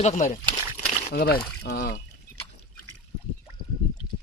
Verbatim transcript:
Bak kemarin. Enggak, Bay. Heeh.